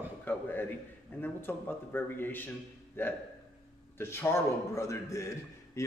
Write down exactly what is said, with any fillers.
uppercut with Eddie, and then we'll talk about the variation that the Charlo brother did.